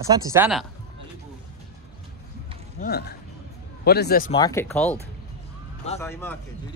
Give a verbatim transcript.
Asante sana. Huh. What is this market called? Masai market.